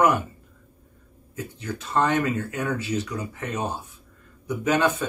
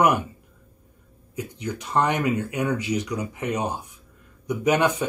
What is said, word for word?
run, it, your time and your energy is going to pay off. The benefit